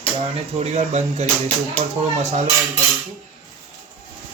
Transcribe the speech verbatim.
તો આને થોડી વાર બંધ કરી દઈશું. ઉપર થોડો મસાલો એડ કરીશું.